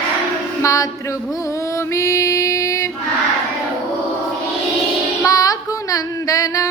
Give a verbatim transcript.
మాతృభూమి మాకు నందన